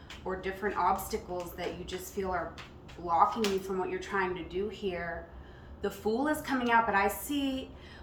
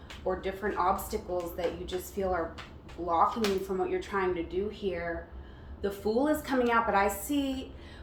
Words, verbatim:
or different obstacles that you just feel are blocking you from what you're trying to do here. The Fool is coming out, but I see